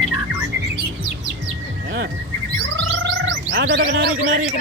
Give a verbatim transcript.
Ah. Ada ada kenari kenari.